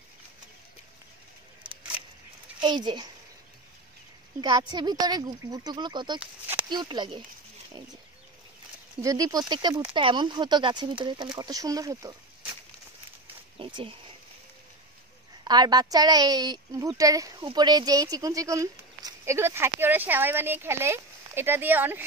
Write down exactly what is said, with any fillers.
এই যে গাছের ভিতরে ভুট্টাগুলো কত কিউট লাগে। এই যে যদি প্রত্যেকটা ভুট্টা এমন হতো গাছের ভিতরে তাহলে কত সুন্দর হতো। এই যে আর বাচ্চারা এই ভুট্টার উপরে যেই চিকন চিকন এগুলো থাকে ওরা সেমাই বানিয়ে খেলে, এটা দিয়ে অনেক